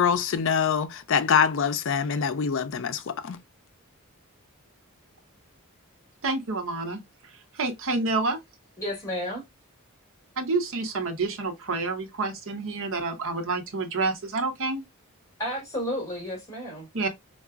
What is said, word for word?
girls to know that God loves them and that we love them as well. Thank you, Alana. Hey, hey, Noah. Yes, ma'am. I do see some additional prayer requests in here that I, I would like to address. Is that okay? Absolutely. Yes, ma'am. Yeah.